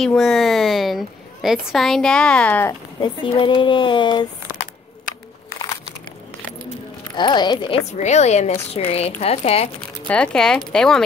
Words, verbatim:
One. Let's find out. Let's see what it is. Oh, it, it's really a mystery. Okay. Okay. They want me